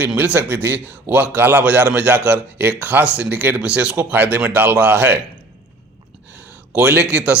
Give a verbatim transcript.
मिल सकती थी, वह काला बाजार में जाकर एक खास सिंडिकेट विशेष को फायदे में डाल रहा है। कोयले की